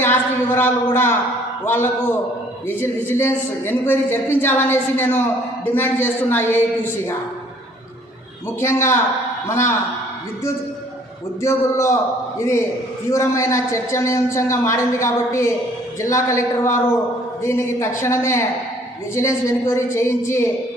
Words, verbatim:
ఆస్తి వివరాలు కూడా వాళ్లకు విజిలెన్స్ ఎంక్వైరీ జరిపించాలనేసి నేను డిమాండ్ చేస్తున్నా ఏఐటీసీగా. ముఖ్యంగా మన విద్యుత్ ఉద్యోగుల్లో ఇది తీవ్రమైన చర్చనీయాంశంగా మారింది కాబట్టి జిల్లా కలెక్టర్ వారు దీనికి తక్షణమే విజిలెన్స్ ఎంక్వైరీ చేయించి